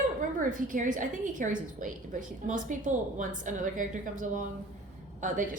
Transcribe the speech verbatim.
I don't remember if he carries, I think he carries his weight, but he, most people, once another character comes along, uh, they just